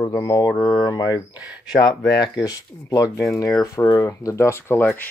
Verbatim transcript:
for the motor. My shop vac is plugged in there for the dust collection.